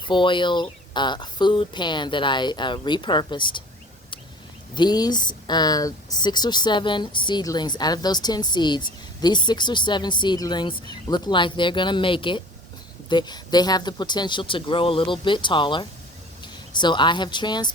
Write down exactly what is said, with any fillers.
foil uh, food pan that I uh, repurposed. These uh, six or seven seedlings, out of those ten seeds, these six or seven seedlings look like they're going to make it. They, they have the potential to grow a little bit taller. So I have transplanted